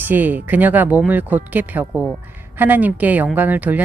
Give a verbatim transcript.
그녀가 몸을 곧게 펴고 하나님께 영광을 돌려